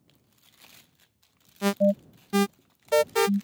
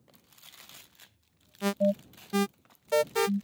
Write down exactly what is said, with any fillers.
(no speech)